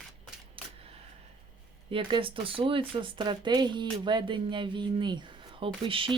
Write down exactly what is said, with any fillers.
яке стосується стратегії ведення війни. Опишіть